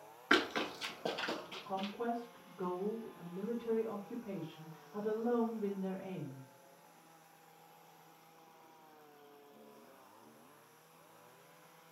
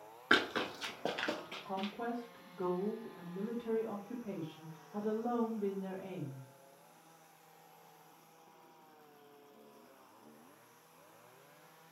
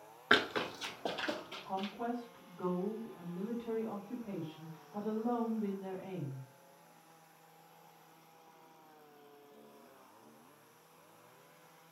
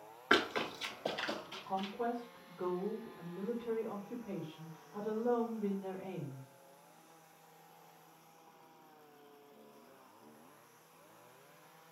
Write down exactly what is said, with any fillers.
Conquest, gold, and military occupation had alone been their aim.